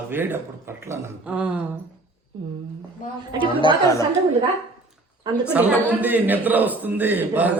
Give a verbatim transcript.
వేడి అప్పుడు పట్ల అంటే నిద్ర వస్తుంది బాగా.